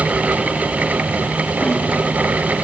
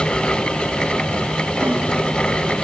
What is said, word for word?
(no speech)